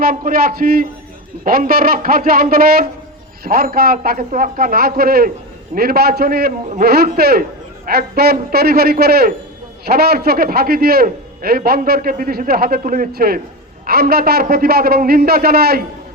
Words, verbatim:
নাম করে আছি বন্দর রক্ষার যে আন্দোলন সরকার তাকে তোয়াক্কা না করে নির্বাচনী মুহূর্তে একদম তড়িঘড়ি করে সবার চোখে ফাঁকি দিয়ে এই বন্দরকে বিদেশিদের হাতে তুলে দিচ্ছে। আমরা তার প্রতিবাদ এবং নিন্দা জানাই।